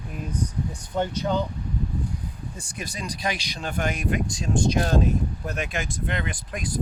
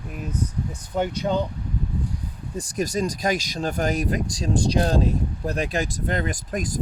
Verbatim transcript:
is this flowchart. This gives indication of a victim's journey where they go to various police